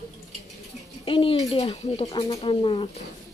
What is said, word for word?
Ini dia untuk anak-anak.